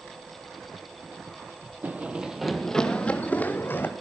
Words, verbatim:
(no speech)